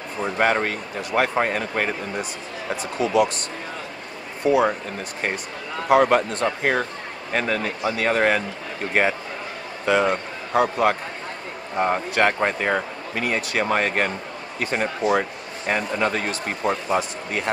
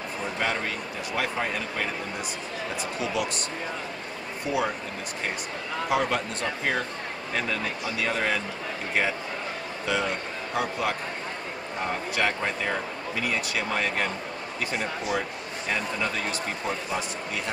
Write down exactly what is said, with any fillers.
for the battery. There's Wi-Fi integrated in this. That's a CoolBox four in this case. The power button is up here, and then the, on the other end you get the power plug uh, jack right there, mini H D M I again, Ethernet port, and another U S B port plus the